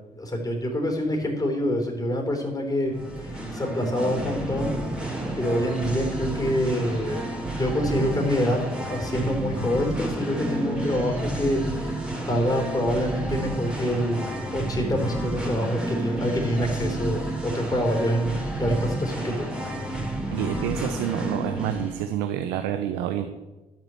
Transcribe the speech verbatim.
O sea, yo, yo creo que soy un ejemplo vivo de eso. Yo era una persona que se aplazaba un montón, pero hoy en día creo que yo considero que a mi edad, siendo muy joven, considero que tengo un trabajo que paga probablemente mejor que el ochenta por ciento de los trabajos que, al que tienen acceso otros trabajadores de la capacitación que tengo. Y es que esa sí no, no es malicia, sino que es la realidad hoy en